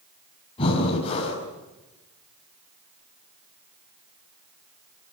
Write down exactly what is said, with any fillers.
(no speech)